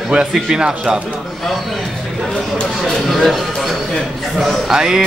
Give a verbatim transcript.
והוא ישיג פינה עכשיו. האם